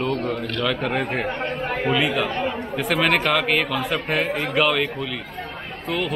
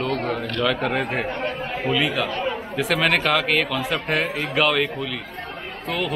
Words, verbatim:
लोग एंजॉय कर रहे थे होली का। जैसे मैंने कहा कि ये कॉन्सेप्ट है एक गांव एक होली, तो